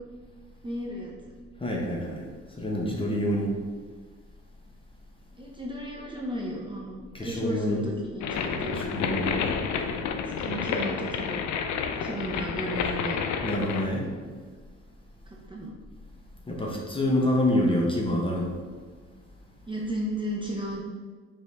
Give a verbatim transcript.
見えるやつ。はいはいはい。それの自撮り用に。え、自撮り用じゃないよ。あの化粧用するときにちょっとスキンケアのときに気分が上がるやつで。なるほどね。買ったの。やっぱ普通の鏡よりは気分上がるの？いや全然違う。